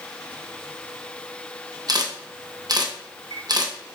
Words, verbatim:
(no speech)